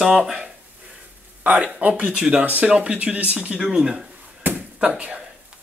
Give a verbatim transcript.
cent. Allez, amplitude, hein. C'est l'amplitude ici qui domine. Tac.